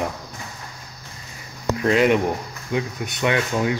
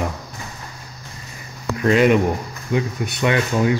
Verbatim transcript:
Incredible. Look at the slats on these